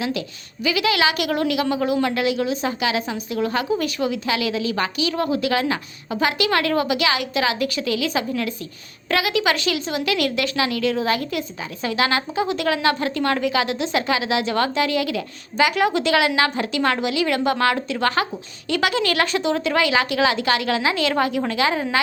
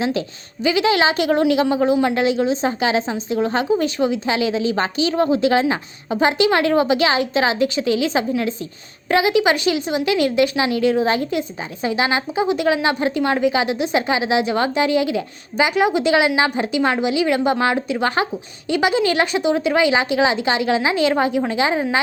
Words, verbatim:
ದಂತೆ ವಿವಿಧ ಇಲಾಖೆಗಳು, ನಿಗಮಗಳು, ಮಂಡಳಿಗಳು, ಸಹಕಾರ ಸಂಸ್ಥೆಗಳು ಹಾಗೂ ವಿಶ್ವವಿದ್ಯಾಲಯದಲ್ಲಿ ಬಾಕಿ ಇರುವ ಹುದ್ದೆಗಳನ್ನು ಭರ್ತಿ ಮಾಡಿರುವ ಬಗ್ಗೆ ಆಯುಕ್ತರ ಅಧ್ಯಕ್ಷತೆಯಲ್ಲಿ ಸಭೆ ನಡೆಸಿ ಪ್ರಗತಿ ಪರಿಶೀಲಿಸುವಂತೆ ನಿರ್ದೇಶನ ನೀಡಿರುವುದಾಗಿ ತಿಳಿಸಿದ್ದಾರೆ. ಸಂವಿಧಾನಾತ್ಮಕ ಹುದ್ದೆಗಳನ್ನು ಭರ್ತಿ ಮಾಡಬೇಕಾದದ್ದು ಸರ್ಕಾರದ ಜವಾಬ್ದಾರಿಯಾಗಿದೆ. ಬ್ಯಾಕ್ಲಾಗ್ ಹುದ್ದೆಗಳನ್ನು ಭರ್ತಿ ಮಾಡುವಲ್ಲಿ ವಿಳಂಬ ಮಾಡುತ್ತಿರುವ ಹಾಗೂ ಈ ಬಗ್ಗೆ ನಿರ್ಲಕ್ಷ್ಯ ತೋರುತ್ತಿರುವ ಇಲಾಖೆಗಳ ಅಧಿಕಾರಿಗಳನ್ನು ನೇರವಾಗಿ ಹೊಣೆಗಾರರನ್ನ